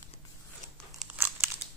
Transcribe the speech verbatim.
(no speech)